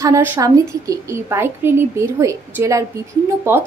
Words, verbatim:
থানার সামনে থেকে এই বাইক র্যালি বের হয়ে জেলার বিভিন্ন পথ